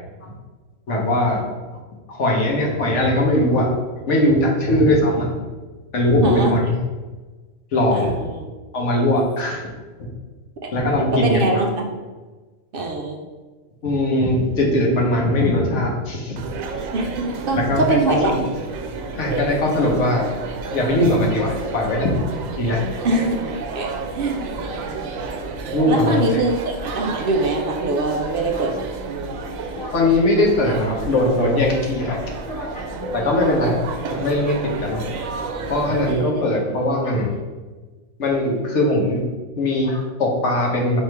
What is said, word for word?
แบบว่าหอยเนี่ยหอยอะไรก็ไม่รู้อะไม่รู้จักชื่อด้วยซ้ำอะแต่รู้ว่าอ๋อมันเป็นหอยลอเองอเอามาลวกแล้วก็ลองกินเป็นกันดูไงบ้างคะเอออืมจืดๆมันๆไม่มีรสชาติก็แล้วก็ก็เป็นหอยหลอด ได้ข้อสรุปอ่ะก็ได้ข้อสรุปว่าอย่าไปยุ่งกับมันดีกว่าปล่อยไว้เลยดีแล้วอืแล้วตอนนี้คือม เปิดอาหารอยู่ไหมคะหรือว่าไม่ได้เปิดตอนนี้ไม่ได้เปิดครับโดนโดนแยกที่ครับแต่ก็ไม่เป็นไรไม่ไม่ติดกันเพราะอันนั้นก็เปิดเพราะว่ามันมันคือผมมีตกปลาเป็นแบบ